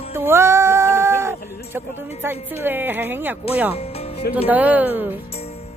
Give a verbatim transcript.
tua cho cô tôi mình chạy chưa hay hay nhà cô nhở tuần tới